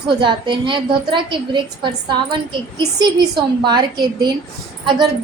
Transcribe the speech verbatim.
हो जाते हैं। धतूरा के वृक्ष पर सावन के किसी भी सोमवार के दिन अगर